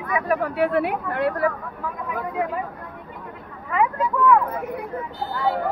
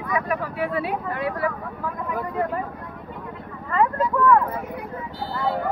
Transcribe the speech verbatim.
এইফালে ভণ্টি এজনী আৰু এইফালে